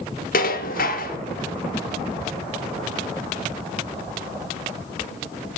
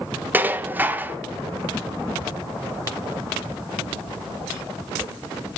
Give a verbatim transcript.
(no speech)